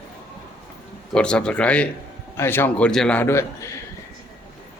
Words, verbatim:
กด ซับสไครบ์ ให้ช่องคนชราด้วย